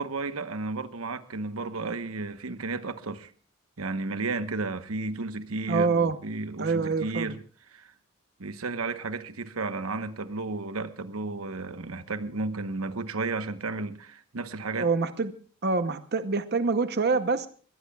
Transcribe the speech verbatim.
باي لا، انا برضو معاك ان برضو اي في امكانيات اكتر، يعني مليان كده، في تولز اه كتير اه وفي اوبشنز ايوه ايوه فاهم. كتير، بيسهل عليك حاجات كتير فعلا عن التابلو. لا التابلو آه، محتاج ممكن مجهود شوية عشان تعمل نفس هو الحاجات. محتاج اه محتاج بيحتاج مجهود شويه بس.